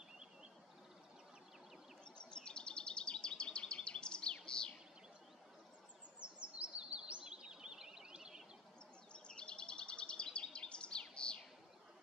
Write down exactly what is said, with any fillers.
(no speech)